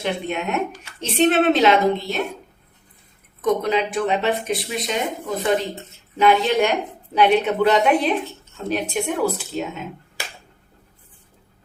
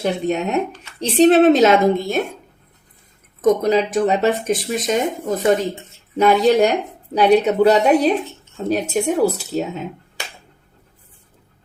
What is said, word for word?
कर दिया है। इसी में मैं मिला दूंगी ये कोकोनट, जो हमारे पास किशमिश है, वो सॉरी नारियल है, नारियल का बुरादा, ये हमने अच्छे से रोस्ट किया है।